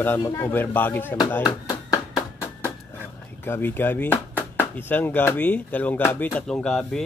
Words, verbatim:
Mag-overbaggage naman tayo. Gabi-gabi. Isang gabi, dalawang gabi, tatlong gabi.